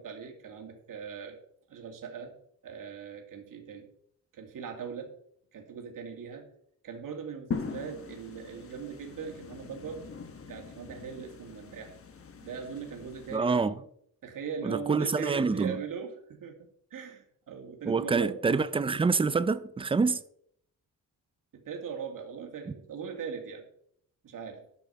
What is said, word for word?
عليه كان عندك اشغال شقه، كان في تاني كان في العتاوله، كانت جزء تاني ليها، كان برضه من المسلسلات الجامده جدا كانت عامله ضجه بتاعت قناه اهلي اللي اسمه المداح، ده اظن كان جزء تاني. اه تخيل وده كل هم سنة تاني يعمل ضجة. يعملوا او تالت هو ورابع. كان تقريبا كان الخامس اللي فات ده الخامس. التالت ولا الرابع والله ما فاكر، اظن تالت يعني، مش عارف.